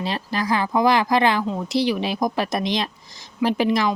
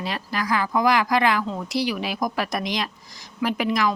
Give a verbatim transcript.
เนี่ยนะคะเพราะว่าพระราหูที่อยู่ในภพปัตตานีมันเป็นเงา